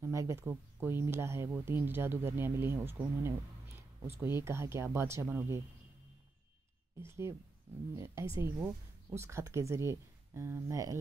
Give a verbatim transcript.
Macbeth को कोई मिला है, वो तीन जादूगरनियाँ मिली हैं उसको, उन्होंने उसको ये कहा कि आप बादशाह बनोगे। इसलिए ऐसे ही वो उस ख़त के ज़रिए